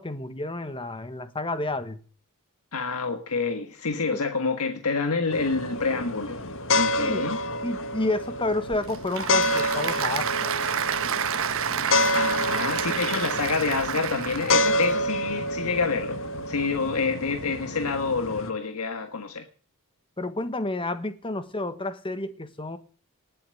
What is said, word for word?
que murieron en la, en la saga de Hades. Ah, ok. Sí, sí, o sea, como que te dan el, el preámbulo. Ok. Sí, y, y esos caballeros zodiacos fueron transportados a Asgard. Ah, sí, de hecho, la saga de Asgard también, eh, eh, sí, sí llegué a verlo. Sí, o, eh, de, de- en ese lado lo, lo llegué a conocer. Pero cuéntame, ¿has visto, no sé, otras series que son